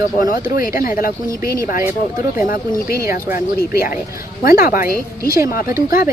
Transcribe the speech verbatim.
ပေါ်နော်သူတို့ရဲ့တက်နိုင်တဲ့လောက်ကူညီပေးနေပါတယ်ပေါ့သူတို့ဘယ်မှာကူညီပေးနေတာဆိုတာမျိုးတွေတွေ့ရတယ်ဝမ်းသာပါတယ်ဒီချိန်မှာဘသူကပဲ